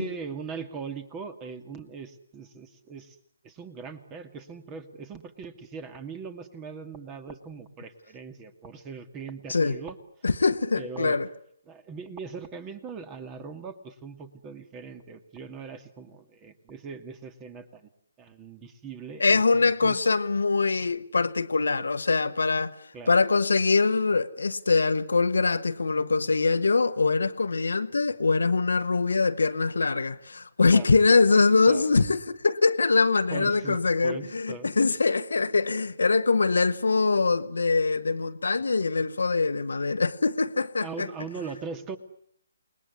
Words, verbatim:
eh, un alcohólico, eh, un- es, es, es, es- es un gran perk, es un perk, es un perk que yo quisiera. A mí lo más que me han dado es como preferencia por ser cliente Sí, asiduo, pero claro. ah, mi, mi acercamiento a la a la rumba pues fue un poquito diferente. Pues, yo no era así como de, de, ese- de esa escena tan, tan visible. Es En, una en, en- cosa muy particular, o sea, para, para claro. conseguir este alcohol gratis como lo conseguía yo, o eras comediante o eras una rubia de piernas largas. Por Cualquiera de esas dos supuesto, es la manera por de conseguir. supuesto. Sí, era como el elfo de, de montaña y el elfo de, de madera. A, un- a uno lo traes